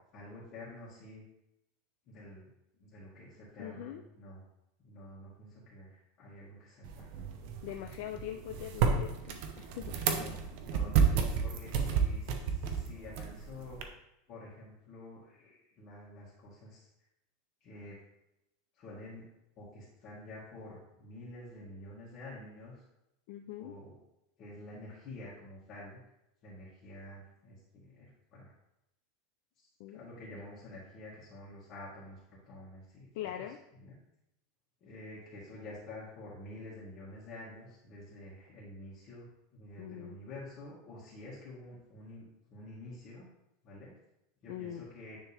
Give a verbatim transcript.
algo eterno así del, de lo que es eterno, uh-huh. no, no, no pienso que hay algo que sea eterno. Demasiado tiempo eterno. No, no, porque si, si analizo, por ejemplo, la, las cosas que suelen o que están ya por miles de millones de años, uh-huh. o que es la energía como tal, la energía, este, bueno, a lo que llamamos energía, que son los átomos, protones y claro. eh, que eso ya está por miles de millones de años desde el inicio de, uh-huh. del universo, o si es que hubo un, un, un inicio, ¿vale? Yo uh-huh. pienso que